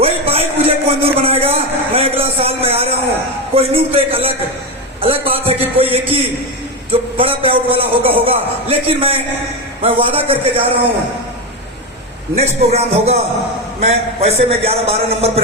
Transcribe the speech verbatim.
वही बाइक मुझे कोहिनूर बनाएगा, मैं अगला साल में आ रहा हूँ। कोहिनूर तो एक अलग अलग बात है कि कोई एक ही जो बड़ा पे आउट वाला होगा होगा लेकिन मैं मैं वादा करके जा रहा हूँ, नेक्स्ट प्रोग्राम होगा मैं पैसे में ग्यारह बारह नंबर पर